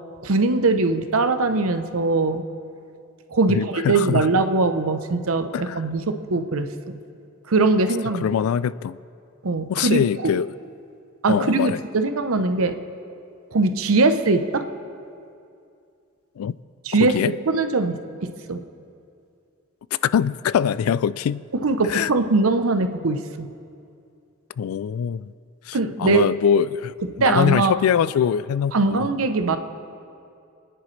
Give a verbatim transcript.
군인들이 우리 따라다니면서 거기 발 대지 말라고 하고 막 진짜 약간 무섭고 그랬어. 그런 게 진짜 생각나. 그럴만하겠다. 어, 혹시 그리고, 그, 아, 어, 그리고 말해. 진짜 생각나는 게, 거기 지에스 있다? 어? 지에스 거기에? 편의점 있- 있어. 북한, 북한 아니야, 거기? 어, 그러니까 북한 금강산에 그거 있어. 오. 아마 근데 뭐, 그때 남한이랑 아마 협의해가지고 해놓은 거구나. 관광객이 막